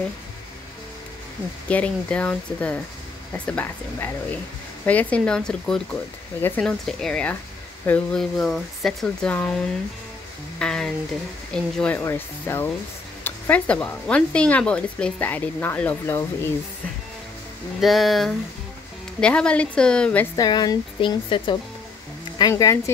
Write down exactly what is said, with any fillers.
getting down to the, that's the bathroom by the way, we're getting down to the good good we're getting down to the area where we will settle down and enjoy ourselves. First of all, one thing about this place that I did not love love is the they have a little restaurant thing set up, and granted